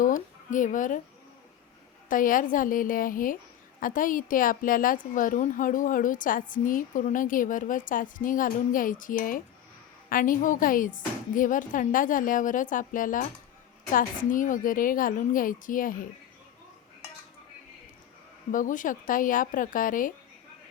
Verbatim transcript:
दोन घेवर तयार झालेले आहे। आता इथे आपल्याला वरून हळूहळू चाचणी पूर्ण घेवरवर चाचणी घालून घ्यायची आहे। आणि हो गाईज, घेवर थंड झाल्यावरच आपल्याला चाचणी वगैरे घालून घ्यायची आहे। बघू शकता या प्रकारे